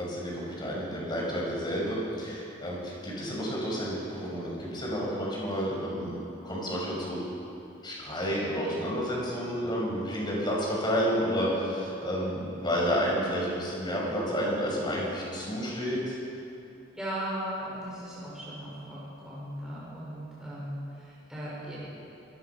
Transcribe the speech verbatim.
sind die Punkte ein und der bleibt halt derselbe. Ähm, gibt es ja noch, du hast ja mitbekommen, gibt es ja da auch manchmal, ähm, kommt es manchmal zu Streit oder Auseinandersetzungen ähm, wegen der Platzverteilung oder ähm, weil der eine vielleicht ein bisschen mehr Platz einnimmt, als er eigentlich zuschlägt? Ja, das ist auch schon mal vorgekommen, ja. Und, ähm, äh,